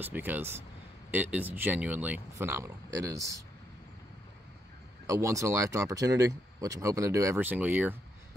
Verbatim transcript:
because it is genuinely phenomenal. It is a once-in-a-lifetime opportunity, which I'm hoping to do every single year.